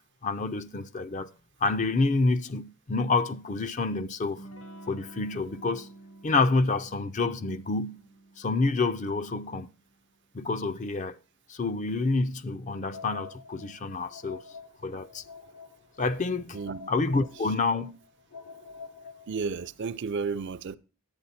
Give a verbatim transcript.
and all those things like that. And they really need to know how to position themselves for the future because in as much as some jobs may go, some new jobs will also come because of A I. So we really need to understand how to position ourselves for that. So I think, Mm. are we good for now? Yes, thank you very much. I